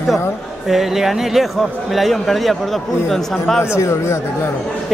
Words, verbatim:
Eh, le gané lejos, me la dieron perdida por dos puntos sí, en San en Pablo. Brasil, olvídate, claro.